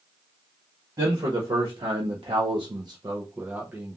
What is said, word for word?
Then for the first time the talisman spoke without being